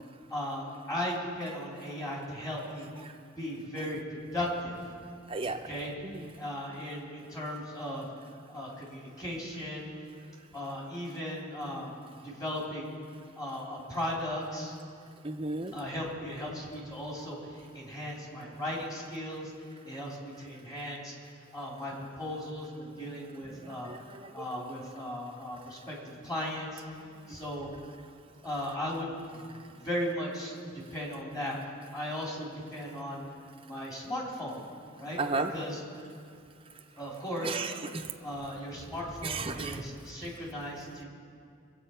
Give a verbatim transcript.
um, I depend on A I to help me be very productive. Uh, yeah. Okay, Mhm. uh, in in terms of uh, communication, uh, even um, developing uh, uh, products. Mhm. Uh, help it helps me to also enhance my writing skills. It helps me to enhance uh, my proposals when dealing with uh, uh, with uh, uh, prospective clients. So uh, I would very much depend on that. I also depend on my smartphone, right? Uh-huh. Because of course, uh, your smartphone is synchronized to